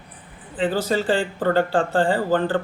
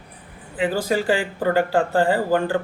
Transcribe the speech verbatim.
एग्रोसेल का एक प्रोडक्ट आता है वंडर